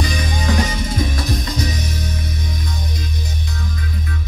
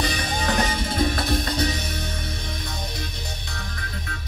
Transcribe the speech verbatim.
(no speech)